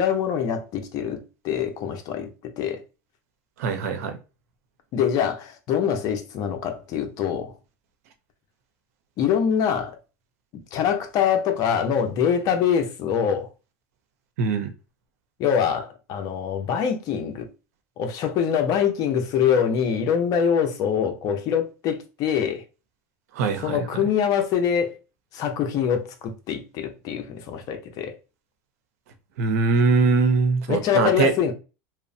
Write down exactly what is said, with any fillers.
違うものになってきてるってこの人は言ってて、はいはいはい。で、じゃあどんな性質なのかっていうと、いろんなキャラクターとかのデータベースを、うん、要はあのバイキングお食事のバイキングするようにいろんな要素をこう拾ってきて、はいそはいのはい。組み合わせで作品を作っていってるっていうふうにその人は言ってて、うーん、めっちゃわかりやすい。